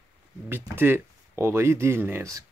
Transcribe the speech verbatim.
bitti olayı değil ne yazık.